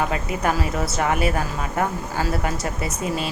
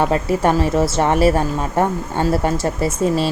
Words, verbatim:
కాబట్టి తను ఈరోజు రాలేదన్నమాట. అందుకని చెప్పేసి నేను